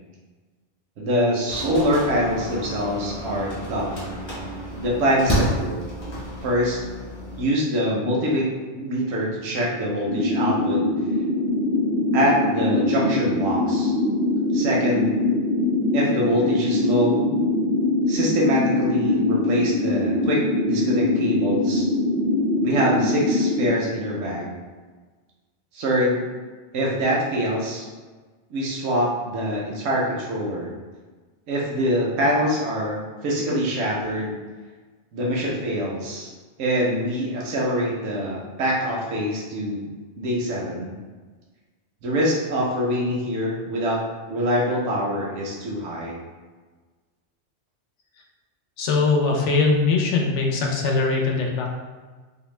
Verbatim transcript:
The solar panels themselves are tough. The plan is simple. First, use the multimeter to check the voltage output at the junction blocks. Second, if the voltage is low, systematically replace the quick disconnect cables. We have six spares in your bag. Third, if that fails, we swap the entire controller. If the panels are physically shattered, the mission fails and we accelerate the back out phase to day seven. The risk of remaining here without reliable power is too high. So a failed mission makes accelerated enough.